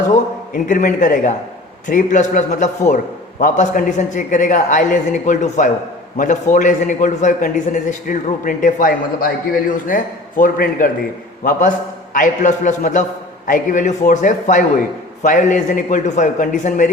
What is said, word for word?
वो इंक्रीमेंट करेगा, three plus plus मतलब फोर, वापस कंडीशन चेक करेगा, आई less than equal to five मतलब four less than equal to five, condition is still true, print है five मतलब आई की वैल्यू उसने फोर प्रिंट कर दी, वापस आई प्लस प्लस मतलब आई की वैल्यू फोर से फाइव हुई, five less than equal to five, condition मेरी